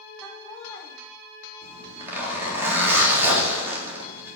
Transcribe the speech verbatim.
(no speech)